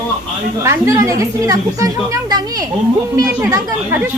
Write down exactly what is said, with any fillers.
만들어내겠습니다. 국가혁명당이 국민 배당금 받을 수